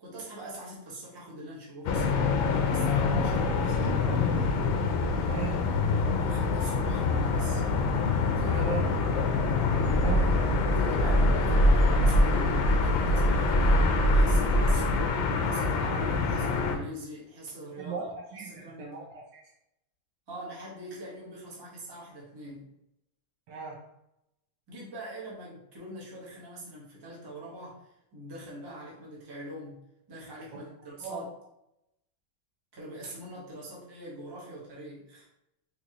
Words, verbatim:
كنت اصحى بقى الساعه ستة الصبح اخد اللانش بوكس الساعه اه لحد ايه تلاقي اليوم بيخلص معاك الساعة واحدة اتنين. اه. جيت بقى ايه لما كبرنا شوية دخلنا مثلا في تالتة ورابعة، دخل بقى عليك مادة العلوم، دخل عليك مادة الدراسات. اه. كانوا بيقسموا لنا الدراسات ايه، جغرافيا وتاريخ.